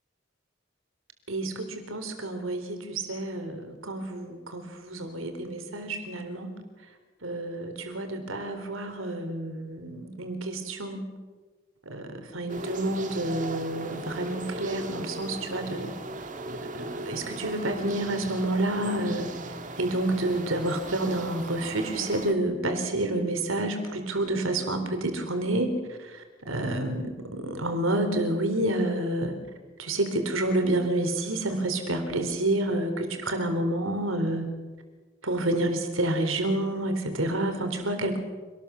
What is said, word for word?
Et est-ce que tu penses qu'envoyer, tu sais, heu, quand vous quand vous vous envoyez des messages finalement, heu, tu vois, de pas avoir, hem, une question, heu, enfin une demande, heu, vraiment claire dans le sens, tu vois, de, heu: «Est-ce que tu veux pas venir à ce moment-là?» heu et donc de d'avoir peur d'un refus, tu sais, de passer le message plutôt de façon un peu détournée, hem, en mode: «Oui, heu, tu sais que tu es toujours le bienvenu ici, ça me ferait super plaisir, heu, que tu prennes un moment, heu, pour venir visiter la région» et cetera. Enfin, tu vois, quelque